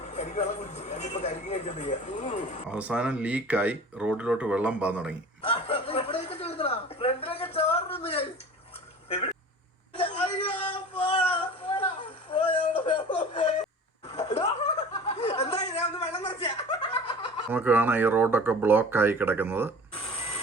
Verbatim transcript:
അവസാനം ലീക്കായി റോഡിലോട്ട് വെള്ളം പാൻ തുടങ്ങി. നമുക്ക് കാണാം ഈ റോഡൊക്കെ ബ്ലോക്കായി കിടക്കുന്നത്.